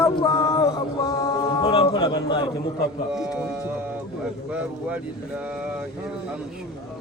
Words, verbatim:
Mpora mpora bannaye temupapa.